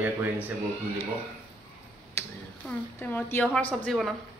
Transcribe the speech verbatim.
या कोई इनसे बोल तुम लिखो। तुम तियहर सब्जी बना।